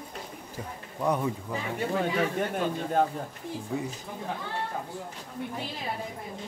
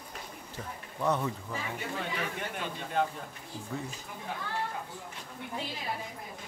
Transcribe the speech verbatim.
Trời, quá hồi hộp. Bị.